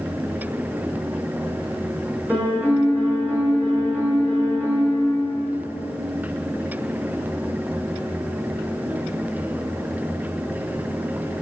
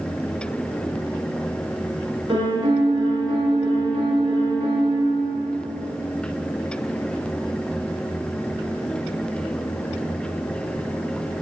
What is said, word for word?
(no speech)